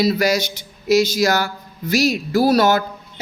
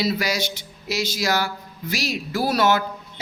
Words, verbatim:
in West Asia, we do not